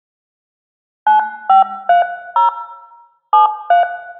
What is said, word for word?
(no speech)